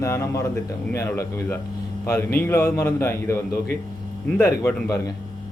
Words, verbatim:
நான் மறந்துட்டேன் உண்மையான விளக்கம் இதுதான் பாருங்க. நீங்களாவது மறந்துட்டாங்க இதை வந்து. ஓகே, இந்த இருக்குது பட்டன் பாருங்கள்.